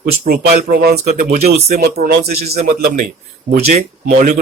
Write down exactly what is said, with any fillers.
कुछ profile pronounce करते, मुझे उससे मत प्रोनाउंसिएशन से मतलब नहीं, मुझे मॉलिक्यूलर